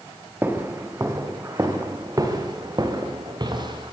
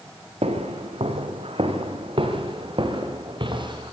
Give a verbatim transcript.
(no speech)